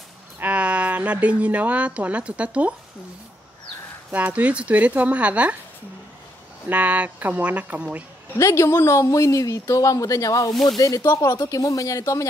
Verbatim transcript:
Ah na ndi nyina wa twana tutatu. Za tuitu twiritwa mahatha na kamwana kamwe. Thengio muno muini wito wa muthenya wa umuthi ni twakorwo tukimumenya ni twamenya